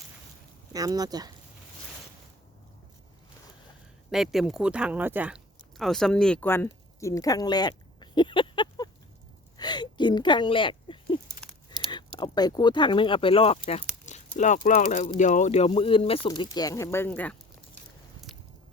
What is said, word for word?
งามเนาะจ้ะได้เต็มคู่ถังแล้วจ้ะเอาสำนีก่อนกินครั้งแรก กินครั้งแรก เอาไปคู่ถังนึงเอาไปลอกจ้ะลอกลอกแล้วเดี๋ยวเดี๋ยวมื้ออื่นแม่ส่งไปแกงให้เบิ้งจ้ะ